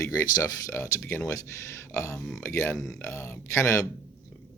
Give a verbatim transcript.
great stuff uh, to begin with. Um, again, uh, kind of